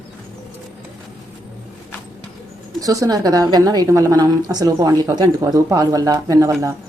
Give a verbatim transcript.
చూస్తున్నారు కదా, వెన్న వేయటం వల్ల మనం అసలు బాండ్లీకి అయితే అంటుకోదు. పాలు వల్ల, వెన్న వల్ల